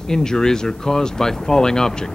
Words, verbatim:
Injuries are caused by falling objects.